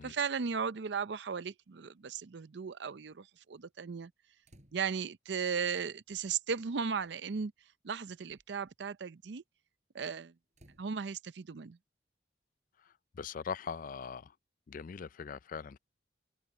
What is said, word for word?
ففعلًا يقعدوا يلعبوا حواليك ب بس بهدوء أو يروحوا في أوضة تانية، يعني ت تسستمهم على إن لحظة الإبداع بتاعتك دي آآ هم هيستفيدوا منها. بصراحة جميلة الفكرة فعلًا.